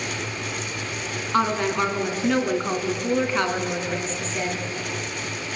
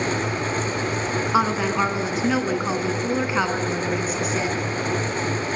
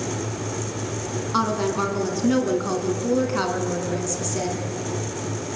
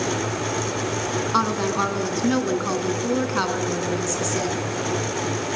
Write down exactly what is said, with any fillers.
Otto Van Arkel is no one called him fool or coward, Lord Arinze said.